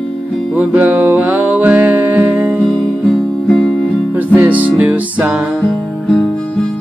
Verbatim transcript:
will blow away with this new sun.